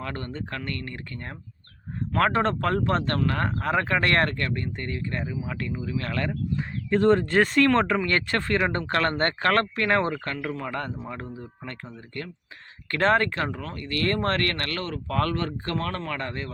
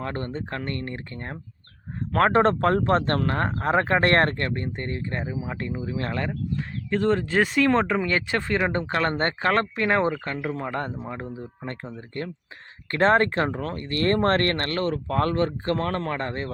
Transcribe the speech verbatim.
மாடு வந்து கண்ணு ஈனி இருக்குங்க. மாட்டோட பல் பார்த்தோம்னா அரைக்கடையாக இருக்குது அப்படின்னு தெரிவிக்கிறாரு மாட்டின் உரிமையாளர். இது ஒரு ஜெர்சி மற்றும் எச்எஃப் இரண்டும் கலந்த கலப்பின ஒரு கன்று மாடாக அந்த மாடு வந்து விற்பனைக்கு வந்திருக்கு. கிடாரி கன்றும் இதே மாதிரியே நல்ல ஒரு பால் வர்க்கமான மாடாகவே